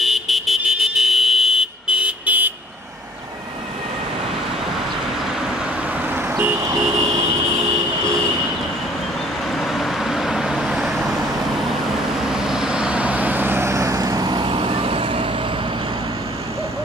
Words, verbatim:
(no speech)